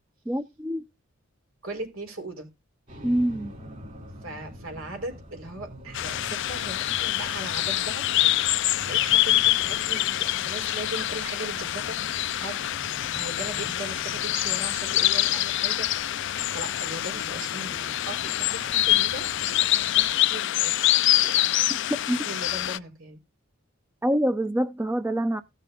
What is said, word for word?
يا كل اتنين في اوضه. إمم. ف... فالعدد اللي هو احنا ستة، فبنقسم بقى على عددها، ايه الحاجة دي بتتأكل دي، خلاص لازم كل حاجة بتظبطها. حد الرجالة بيفضل الستة بيمشي وراها عشان يقول لنا أهم حاجة. فلا الموضوع مبيبقاش فيه اه في حاجات كتير جديدة، بس احنا كتير مبيبقاش، بحس إن الموضوع مرهق يعني. أيوه بالضبط، هو ده اللي أنا